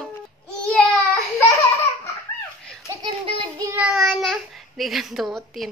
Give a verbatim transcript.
Iya. Dikentutin mana? Dikentutin.